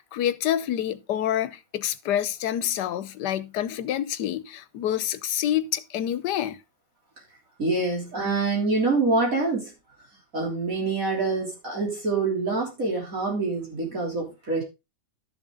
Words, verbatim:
creatively or express themselves like confidently will succeed anywhere. Yes, and you know what else? Uh, many adults also lost their hobbies because of pressure.